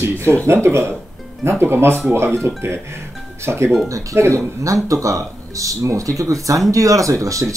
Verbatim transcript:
そうなんとかなんとかマスクを剥ぎ取って叫ぼう。だけどなんとかもう結局残留争いとかしてる